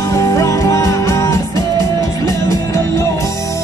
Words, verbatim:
(no speech)